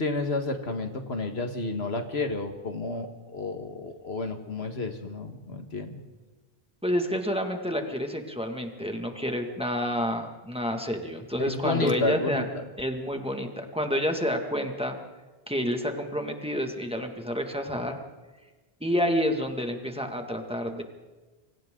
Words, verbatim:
tiene ese acercamiento con ella si no la quiere o cómo, o, o bueno, cómo es eso, ¿no? No entiendo. Pues es que él solamente la quiere sexualmente, él no quiere nada, nada serio. Entonces Es cuando bonita, es ella se da, bonita. es muy bonita, cuando ella se da cuenta que él está comprometido, es, ella lo empieza a rechazar y ahí es donde él empieza a tratar de